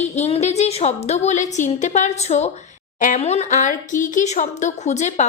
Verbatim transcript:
ইংরেজি শব্দ বলে চিনতে পারছো এমন আর কি কি শব্দ খুঁজে পাওয়া